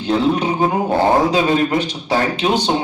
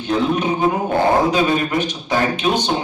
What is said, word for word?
ಎಲ್ರಿಗೂ all the very best. Thank you so much.